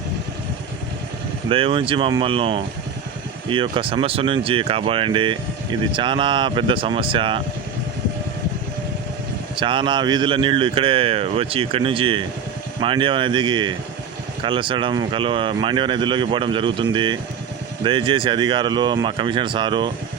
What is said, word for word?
దయవుంచి మమ్మల్ని ఈ యొక్క సమస్య నుంచి కాపాడండి. ఇది చాలా పెద్ద సమస్య. చాలా వీధుల నీళ్లు ఇక్కడే వచ్చి ఇక్కడి నుంచి మాండ్యవ నదికి కలసడం కల మాండ్యవ నదిలోకి పోవడం జరుగుతుంది. దయచేసి అధికారులు, మా కమిషనర్ సారు